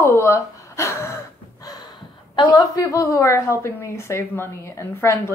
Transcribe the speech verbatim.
I love people who are helping me save money and friendly.